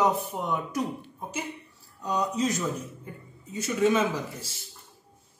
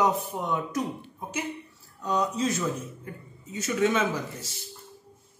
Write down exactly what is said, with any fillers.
of uh, two. Okay, uh, usually it, you should remember this.